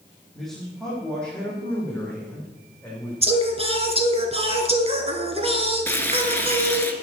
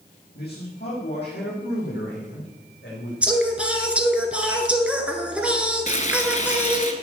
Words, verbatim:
Missus Pugwash had a broom in her hand, and with jingle bells, jingle bells, jingle all the way.